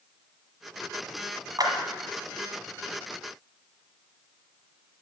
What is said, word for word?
(no speech)